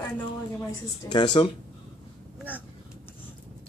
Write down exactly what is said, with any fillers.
I know, I get my sister. Can I have some? No.